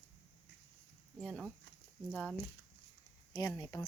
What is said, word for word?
Yan, oh. Ang dami. Ayan, may pang